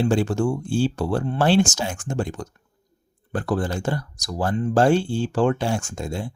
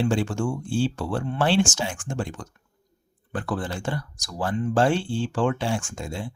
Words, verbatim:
ಏನು ಬರೀಬೋದು, E power minus tan X ಅಂತ ಬರೀಬೋದು. ಬರ್ಕೋಬೋದಲ್ಲ ಈ ಥರ. So one by E power tan X ಅಂತ ಇದೆ.